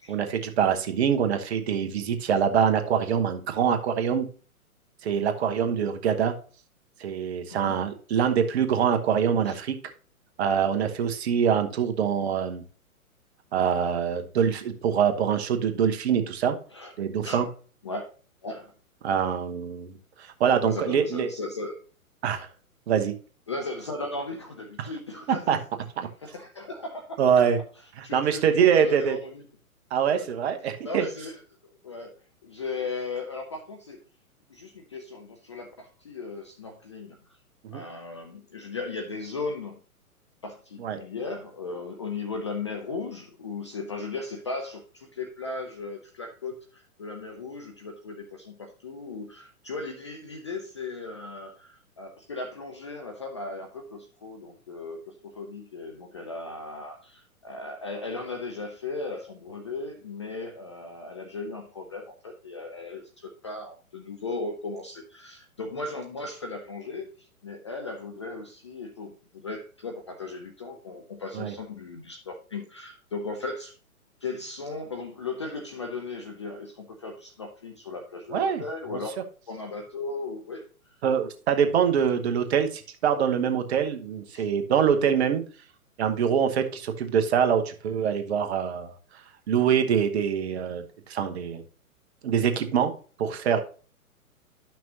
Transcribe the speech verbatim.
On a fait du parasailing, on a fait des visites. Il y a là-bas un aquarium, un grand aquarium. C'est l'aquarium de Hurghada. C'est l'un des plus grands aquariums en Afrique. Euh, on a fait aussi un tour dans, euh, euh, pour, pour un show de dolphins et tout ça, des dauphins. Ouais. ouais. Euh, voilà, donc ça, les... Ça, les... ça, ça... Ah, vas-y. Ça, ça donne envie comme d'habitude. Ouais. Non, mais je te dis... Euh, ah ouais, c'est vrai. Non, mais ouais. Alors par contre, c'est juste une question. Donc, sur la partie euh, snorkeling, mm-hmm. euh, je veux dire, il y a des zones particulières ouais. euh, au niveau de la mer Rouge, où c'est, enfin, je veux dire, c'est pas sur toutes les plages, toute la côte de la mer Rouge où tu vas trouver des poissons partout. Où, tu vois, l'idée c'est euh, parce que la plongée, ma femme est un peu claustro, donc euh, claustrophobique, et donc elle a, euh, elle, elle en a déjà fait, elle a son brevet, mais euh, elle a déjà eu un problème en fait, et elle ne souhaite pas de nouveau recommencer. Donc moi, moi je ferais de la plongée. Mais elle, elle voudrait aussi, et pour, voudrait, toi, pour partager du temps, qu'on qu passe ouais. ensemble du, du snorkeling. Donc en fait, quels sont, l'hôtel que tu m'as donné, je veux dire, est-ce qu'on peut faire du snorkeling sur la plage de ouais, l'hôtel, ou alors sûr. prendre un bateau ou... oui. euh, Ça dépend de, de l'hôtel. Si tu pars dans le même hôtel, c'est dans l'hôtel même, il y a un bureau en fait qui s'occupe de ça, là où tu peux aller voir, euh, louer des, des, euh, enfin, des, des équipements pour faire